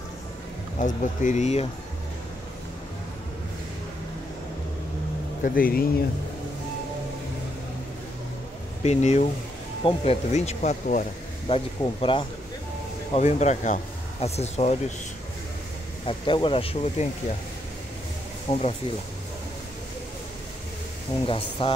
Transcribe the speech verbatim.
as baterias, cadeirinha, pneu completo, vinte e quatro horas. Dá de comprar, ó, vem pra cá. Acessórios, até o guarda-chuva tem aqui, ó. Vamos pra fila. Vamos gastar.